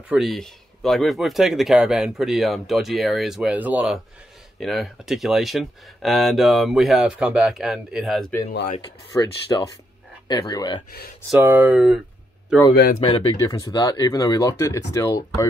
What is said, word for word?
pretty, like we've, we've taken the caravan pretty um, dodgy areas where there's a lot of, you know, articulation, and um, we have come back and it has been like fridge stuff everywhere. So the rubber band's made a big difference with that. Even though we locked it, it's still open.